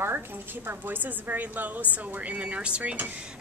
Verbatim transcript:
dark, and we keep our voices very low, so we're in the nursery.